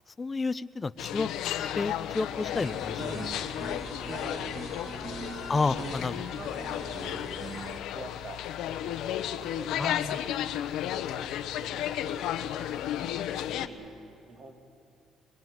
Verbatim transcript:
その友人っていうのは中学生中学校時代の友人なんですか？ああ、あ、なるほど。That it was basically Hi guys, how we doing? What you drinking?